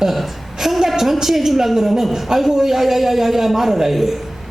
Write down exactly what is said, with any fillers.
행답 잔치 해주려고 그러면 아이고 야야야야야 말아라 이거예요.